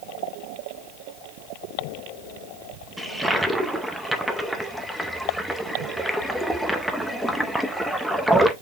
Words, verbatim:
(no speech)